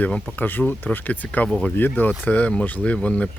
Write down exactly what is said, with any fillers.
Я вам покажу трошки цікавого відео, це можливо не